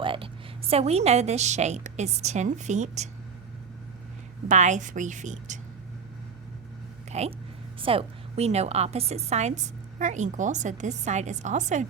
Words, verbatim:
wood. So we know this shape is ten feet by three feet. Okay, so we know opposite sides are equal, so this side is also